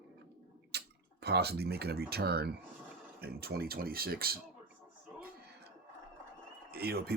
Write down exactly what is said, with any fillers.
possibly making a return in twenty twenty-six. You know, people